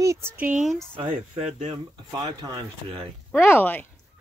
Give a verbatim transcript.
It's James. I have fed them five times today. Really?